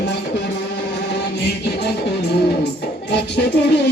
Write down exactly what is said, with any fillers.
రక్షకుడు